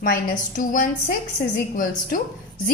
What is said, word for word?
minus two hundred sixteen is equals to zero.